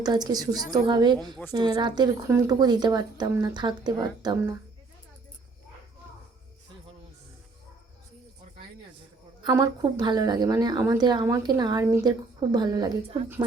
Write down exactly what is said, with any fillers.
তো আজকে সুস্থভাবে রাতের ঘুমটুকু দিতে পারতাম না, থাকতে পারতাম না। আমার খুব ভালো লাগে, মানে আমাদের আমাকে না আর্মিদের খুব ভালো লাগে, খুব